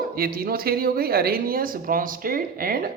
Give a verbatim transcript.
ये तीनों थ्योरी हो गई, अरेनियस, ब्रॉन्स्टेड एंड